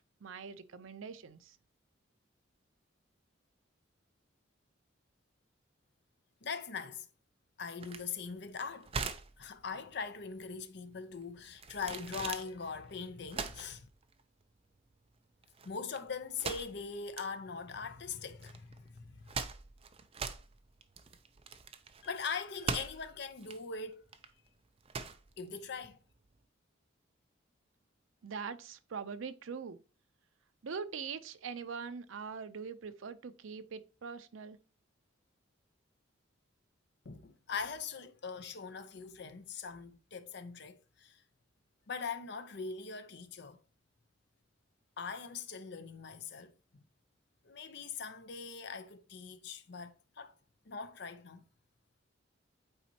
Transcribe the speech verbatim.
my recommendations. That's nice. I do the same with art. I try to encourage people to try drawing or painting. Most of them say they are not artistic. But I think anyone can do it if they try. That's probably true. Do you teach anyone or do you prefer to keep it personal? I have so, uh, shown a few friends some tips and tricks, but I'm not really a teacher. I am still learning myself. Maybe someday I could teach, but not not right now.